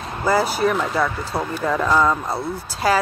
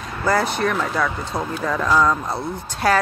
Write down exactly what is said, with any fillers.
Last year, my doctor told me that um, a tad